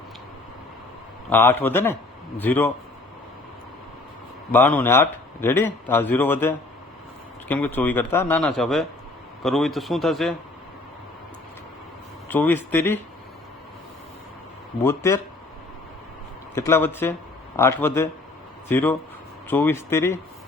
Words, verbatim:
આ આઠ વધે ને, ઝીરો બાણું ને આઠ, રેડી? આ ઝીરો વધે કેમ કે ચોવીસ કરતાં નાના છે. હવે કરવું હોય તો શું થશે? ચોવીસ તેરી બોતેર, કેટલા વધશે? આઠ વધે, ઝીરો, ચોવીસ તેરી